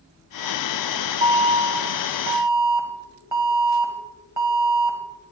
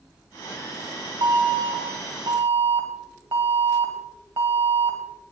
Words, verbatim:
(no speech)